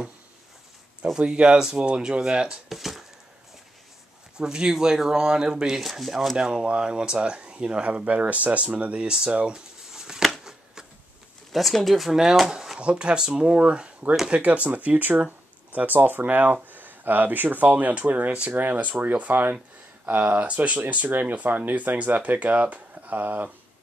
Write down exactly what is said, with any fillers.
hopefully you guys will enjoy that review later on. It'll be on down the line once I, you know, have a better assessment of these. So that's going to do it for now. I hope to have some more great pickups in the future. That's all for now. Uh, be sure to follow me on Twitter and Instagram. That's where you'll find, uh, especially Instagram, you'll find new things that I pick up. Uh,